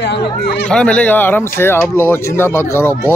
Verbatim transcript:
खाना मिलेगा आराम से, आप लोग चिंता मत करो।